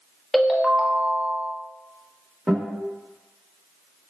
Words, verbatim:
(no speech)